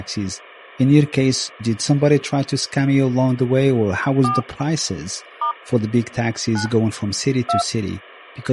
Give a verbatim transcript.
taxis. In your case, did somebody try to scam you along the way, or how was the prices for the big taxis going from city to city?